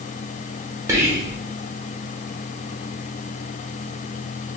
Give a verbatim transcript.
D